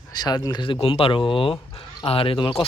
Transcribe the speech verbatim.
সারাদিন খেতে ঘুম পারো আর তোমার